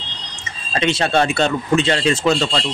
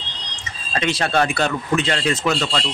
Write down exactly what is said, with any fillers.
అటవీ శాఖ అధికారులు పూర్తి చేయాలని తెలుసుకోవడంతో పాటు